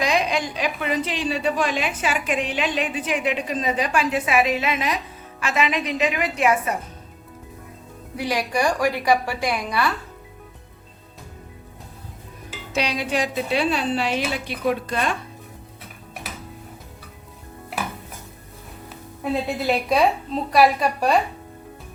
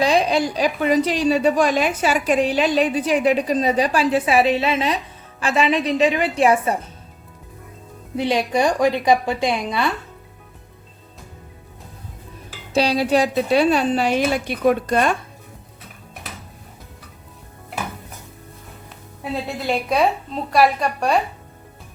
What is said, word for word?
എപ്പോഴും ചെയ്യുന്നത് പോലെ ശർക്കരയിലല്ല ഇത് ചെയ്തെടുക്കുന്നത്, പഞ്ചസാരയിലാണ്. അതാണ് ഇതിൻ്റെ ഒരു വ്യത്യാസം. ഇതിലേക്ക് ഒരു കപ്പ് തേങ്ങ തേങ്ങ ചേർത്തിട്ട് നന്നായി ഇളക്കി കൊടുക്കുക. എന്നിട്ട് ഇതിലേക്ക് മുക്കാൽ കപ്പ്